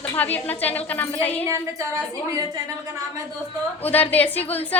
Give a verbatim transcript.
तो भाभी अपना चैनल का नाम बताइए। चौरासी मेरा चैनल का नाम है दोस्तों। उधर देसी गुलशन।